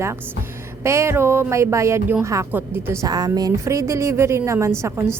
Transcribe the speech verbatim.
Pero may bayad yung hakot dito sa amin. Free delivery naman sa Constantino.